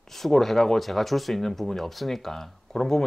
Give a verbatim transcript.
수고를 해가고 제가 줄 수 있는 부분이 없으니까 그런 부분